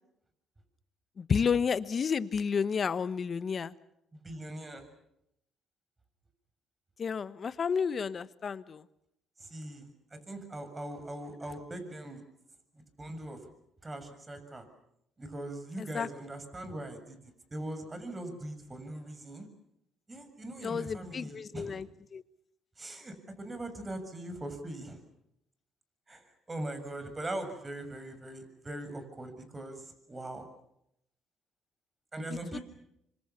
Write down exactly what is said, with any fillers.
Billionaire? Did you say billionaire or millionaire? Billionaire. Damn, my family will understand though. See, I think I'll I'll I'll, I'll beg them with with bundle of cash inside car because you guys Exactly. understand why I did it. There was I didn't just do it for no reason. Yeah, you know There you're my was a big family. reason I did it. I could never do that to you for free. Oh my god! But that would be very, very, very, very awkward because wow. And there's some It would people.